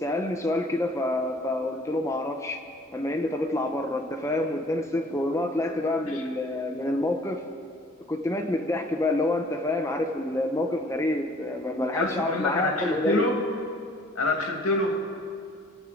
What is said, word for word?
سالني سؤال كده ف... فقلت له ما اعرفش. اما قال لي طب اطلع بره انت فاهم، واداني الصفر. ولما طلعت بقى من ال- من الموقف كنت ميت من الضحك بقى، اللي هو انت فاهم عارف الموقف غريب، ما ما لحقتش عايز اقعد اقول لك، معاه انا كله دخلت جاي. له انا دخلت له